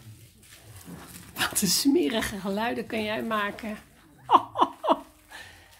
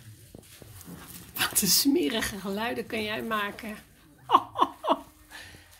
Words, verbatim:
Wat een smerige geluiden kan jij maken.